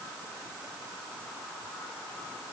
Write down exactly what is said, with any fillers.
(no speech)